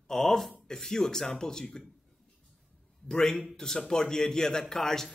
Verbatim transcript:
of a few examples you could bring to support the idea that cars